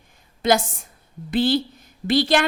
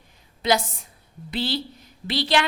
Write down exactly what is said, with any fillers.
plus B, B क्या है